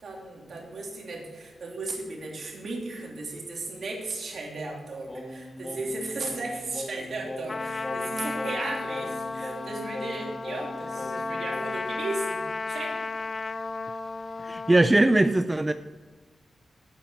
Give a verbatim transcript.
Dann, dann muss ich nicht, dann muss ich mich nicht schminken, das ist das Next-Scheide am Tag. Das ist jetzt das Next-Scheide am Tag. Das ist herrlich. Das will ich, ja, das, das will ich einfach nur genießen. Schön. Ja, schön, wenn es das dann nicht